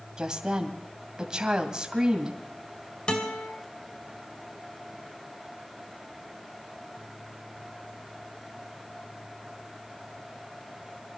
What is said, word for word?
Just then, a child screamed.